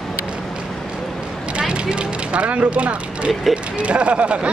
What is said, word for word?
Thank you. कारण रुको ना।